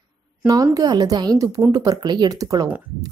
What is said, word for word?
நான்கு அல்லது ஐந்து பூண்டு பற்களை எடுத்துக்கொள்ளவும்.